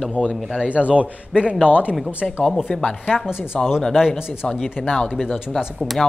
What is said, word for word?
Đồng hồ thì người ta lấy ra rồi. Bên cạnh đó thì mình cũng sẽ có một phiên bản khác nó xịn sò hơn ở đây. Nó xịn sò như thế nào thì bây giờ chúng ta sẽ cùng nhau